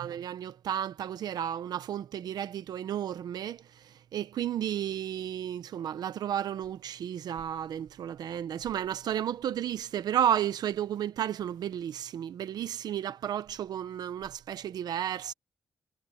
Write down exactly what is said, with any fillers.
negli anni ottanta, così era una fonte di reddito enorme, e quindi insomma la trovarono uccisa dentro la tenda. Insomma è una storia molto triste, però i suoi documentari sono bellissimi, bellissimi, l'approccio con una specie diversa.